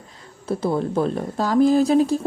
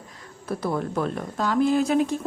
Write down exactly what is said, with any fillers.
তো তোল বললো। তো আমি ওই জন্য কী